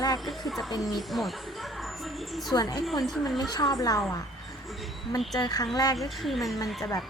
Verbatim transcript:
แรกก็คือจะเป็นมิตรหมดส่วนไอ้คนที่มันไม่ชอบเราอ่ะมันเจอครั้งแรกก็คือมันมันจะแบบ